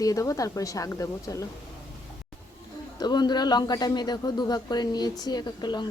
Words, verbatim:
দিয়ে দেবো, তারপরে শাক দেবো। চলো, তো বন্ধুরা লঙ্কাটা আমি দেখো দুভাগ করে নিয়েছি, এক একটা লঙ্কা